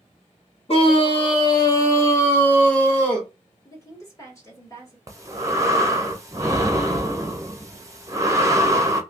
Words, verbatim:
The king dispatched as ambassador.